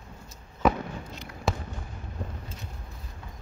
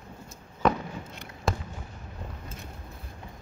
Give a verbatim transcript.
(no speech)